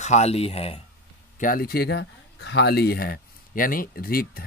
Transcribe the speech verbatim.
खाली है। क्या लिखिएगा? खाली है, यानी रिक्त है।